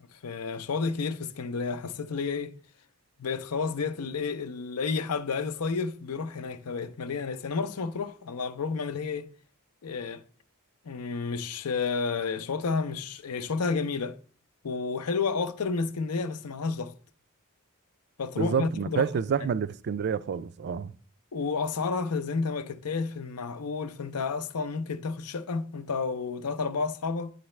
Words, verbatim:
في شواطئ كتير في اسكندرية، حسيت اللي هي ايه، بقت خلاص ديت اللي ايه اللي اي حد عايز يصيف بيروح هناك، فبقت مليانة ناس. يعني مرسى مطروح على الرغم من اللي هي ايه، آه، مش آه، شواطئها مش آه، شواطئها جميلة وحلوة أكتر من اسكندرية، بس معهاش ضغط، فتروح بقى بالظبط، ما تاخد فيهاش راحتك الزحمه هناك. اللي في اسكندريه خالص. اه. وأسعارها في زي انت ما كنت في المعقول، فانت أصلا ممكن تاخد شقة انت وتلاتة أربعة أصحابك